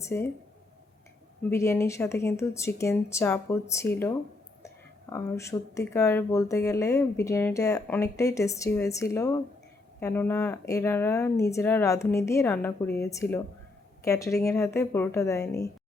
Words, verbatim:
আছে। বিরিয়ানির সাথে কিন্তু চিকেন চাপও ছিল। আর সত্যিকার বলতে গেলে বিরিয়ানিটা অনেকটাই টেস্টি হয়েছিল, কেননা এনারা নিজেরা রাঁধুনি দিয়ে রান্না করিয়েছিল, ক্যাটারিংয়ের হাতে পুরোটা দেয়নি।